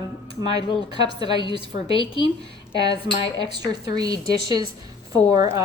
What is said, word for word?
my little cups that I use for baking as my extra three dishes for uh,